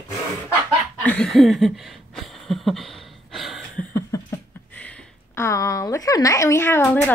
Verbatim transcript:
Oh, look how nice. And we have a little